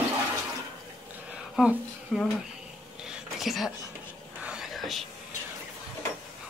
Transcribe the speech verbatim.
Oh, no. Look at that. Oh my gosh.